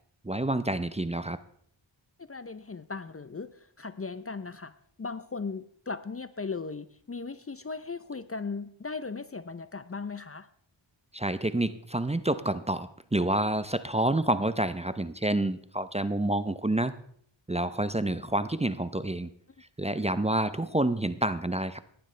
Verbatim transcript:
ไว้วางใจในทีมแล้วครับในประเด็นเห็นต่างหรือขัดแย้งกันนะคะบางคนกลับเงียบไปเลยมีวิธีช่วยให้คุยกันได้โดยไม่เสียบรรยากาศบ้างไหมคะใช้เทคนิคฟังให้จบก่อนตอบหรือว่าสะท้อนความเข้าใจนะครับอย่างเช่นเข้าใจมุมมองของคุณนะแล้วค่อยเสนอความคิดเห็นของตัวเองและย้ำว่าทุกคนเห็นต่างกันได้ครับ